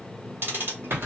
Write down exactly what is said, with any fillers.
(no speech)